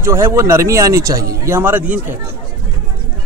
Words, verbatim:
जो है वो नरमी आनी चाहिए, ये हमारा दीन कहता है।